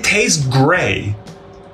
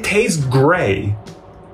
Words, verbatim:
tastes gray.